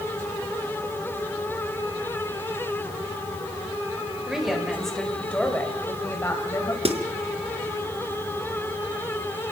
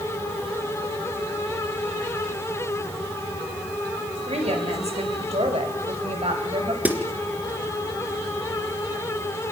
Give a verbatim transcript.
Three young men stood at the doorway, looking about for their hooker.